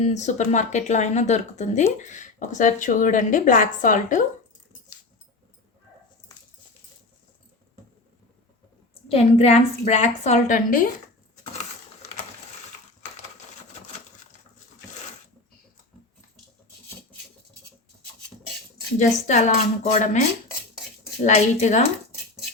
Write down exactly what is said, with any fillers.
Super మార్కెట్లో అయినా దొరుకుతుంది, ఒకసారి చూడండి. Black salt ten grams black salt అండి. జస్ట్ అలా అనుకోవడమే లైట్గా.